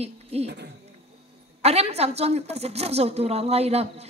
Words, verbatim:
i arem chang chon ta se zo zo tura ngai la